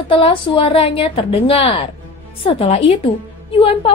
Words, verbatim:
setelah suaranya terdengar. Setelah itu, Yuan